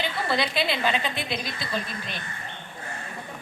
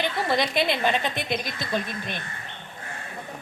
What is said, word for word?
முதற்கண் என் வணக்கத்தை தெரிவித்துக் கொள்கின்றேன்.